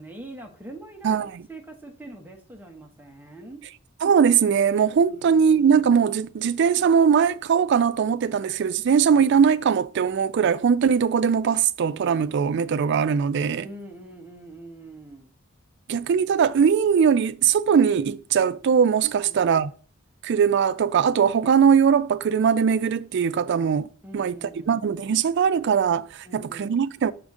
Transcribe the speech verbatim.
ね、いいな、車いらないはい。生活っていうのがベストじゃありません？そうですね。もう本当になんかもうじ自転車も前買おうかなと思ってたんですけど、自転車もいらないかもって思うくらい、本当にどこでもバスとトラムとメトロがあるので、うんうんうん逆にただウィーンより外に行っちゃうと、もしかしたら車とか、あとは他のヨーロッパ車で巡るっていう方もうん。うんうんまあいたり、まあでも電車があるから、やっぱうんうん。車なくても